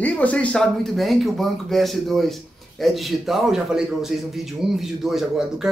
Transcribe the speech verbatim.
E vocês sabem muito bem que o banco B S dois é digital, já falei para vocês no vídeo um, vídeo dois agora do cartão.